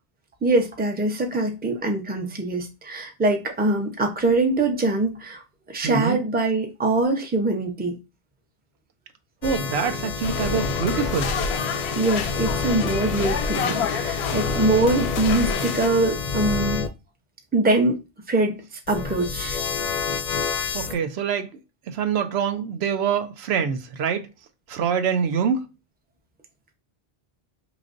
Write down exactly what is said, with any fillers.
Yes, there is a collective unconscious, like um, according to Jung, Mm-hmm. shared by all humanity. Oh, that's actually kind of beautiful. Yes, it's a more mythical, like more mystical um, than Fred's approach. Okay, so like, if I'm not wrong, they were friends, right? Freud and Jung.